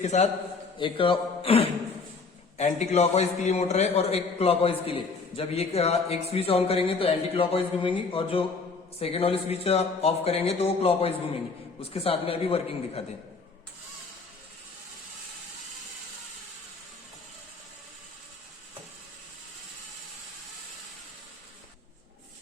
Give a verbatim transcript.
के साथ एक एंटी क्लॉकवाइज के लिए मोटर है और एक क्लॉकवाइज के लिए। जब ये एक स्विच ऑन करेंगे तो एंटी क्लॉकवाइज घूमेंगी और जो सेकेंड वाली स्विच ऑफ करेंगे तो वो क्लॉकवाइज घूमेंगी। उसके साथ में अभी वर्किंग दिखाते हैं।